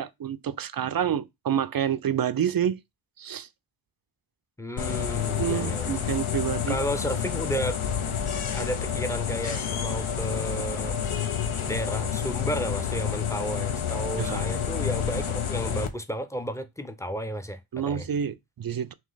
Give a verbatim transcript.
untuk sekarang pemakaian pribadi sih. Hmm. hmm pemakaian pribadi. Kalau surfing udah ada pikiran kayak mau ke daerah Sumber ya Mas, yang Mentawai ya. Tahu ya. Saya tuh yang baik yang bagus banget ombaknya di Mentawai ya Mas ya. Memang sih di situ